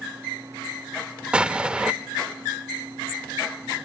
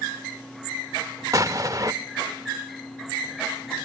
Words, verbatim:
(no speech)